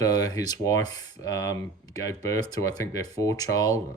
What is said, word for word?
Uh, his wife um, gave birth to, I think, their fourth child,